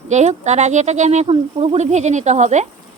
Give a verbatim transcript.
যাই হোক, তার আগে এটাকে আমি এখন পুরোপুরি ভেজে নিতে হবে।